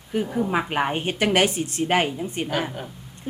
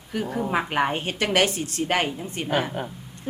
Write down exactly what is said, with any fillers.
คือคือมักหลายเฮ็ดจังได๋สิสิได้จังซี่นะ